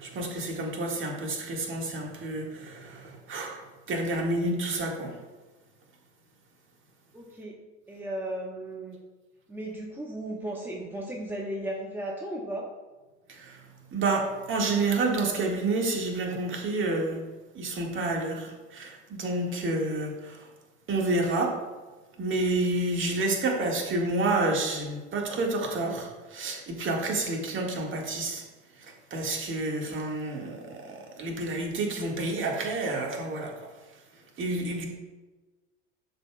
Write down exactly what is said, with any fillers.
Je pense que c'est comme toi, c'est un peu stressant, c'est un peu dernière minute, tout ça, quoi. Ok. Et euh, mais du coup, vous pensez, vous pensez que vous allez y arriver à temps ou pas? Bah, en général, dans ce cabinet, si j'ai bien compris, euh, ils sont pas à l'heure. Donc, euh, on verra. Mais je l'espère parce que moi, j'ai pas trop de retard. Et puis après, c'est les clients qui en pâtissent. Parce que, enfin, les pénalités qu'ils vont payer après, euh, enfin voilà. Et, et du